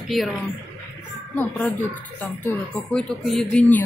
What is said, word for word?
В первом, ну, продукт там тоже какой только еды нет.